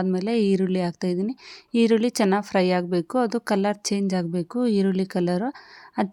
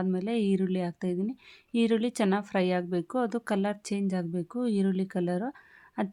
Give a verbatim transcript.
ಆದಮೇಲೆ ಈರುಳ್ಳಿ ಹಾಕ್ತಾಯಿದ್ದೀನಿ. ಈರುಳ್ಳಿ ಚೆನ್ನಾಗಿ ಫ್ರೈ ಆಗಬೇಕು, ಅದು ಕಲರ್ ಚೇಂಜ್ ಆಗಬೇಕು ಈರುಳ್ಳಿ ಕಲರು. ಅದು